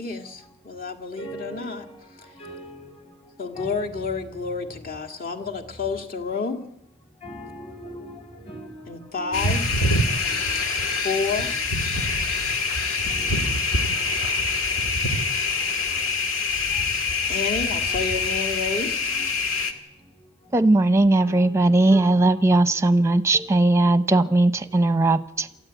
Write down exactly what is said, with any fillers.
is, whether I believe it or not. So glory, glory, glory to God. So I'm going to close the room in five, four, Annie, I saw your hand raised. Good morning, everybody. I love y'all so much. I uh, don't mean to interrupt.